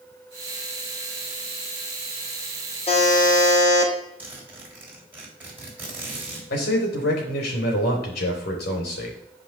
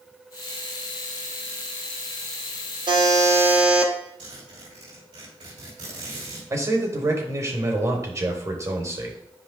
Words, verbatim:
I say that the recognition meant a lot to Jeff for its own sake.